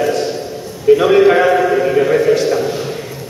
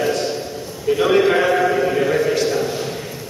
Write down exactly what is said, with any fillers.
de noble carácter y de reza instantánea.